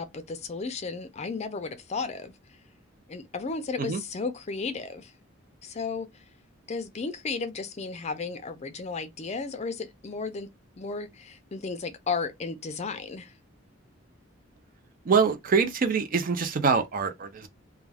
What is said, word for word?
up with a solution I never would have thought of. And everyone said it was hmm so creative. So, does being creative just mean having original ideas, or is it more than more than things like art and design? Well, creativity isn't just about art or design.